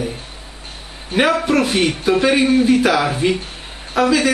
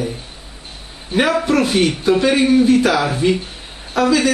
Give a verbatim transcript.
Ne approfitto per invitarvi a vedere